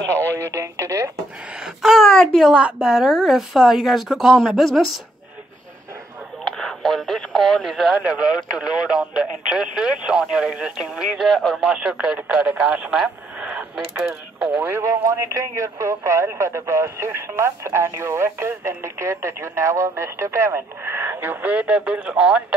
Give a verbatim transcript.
How are you doing today? I'd be a lot better if uh, you guys quit calling my business. Well, this call is all about to load on the interest rates on your existing Visa or Master credit card accounts, ma'am. Because we were monitoring your profile for the past six months and your records indicate that you never missed a payment. You paid the bills on time.